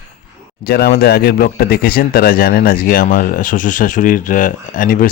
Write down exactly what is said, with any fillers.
যারা আমাদের আগের ব্লগটা দেখেছেন তারা জানেন আজকে আমার শ্বশুর শাশুড়ির অ্যানিভার্সারি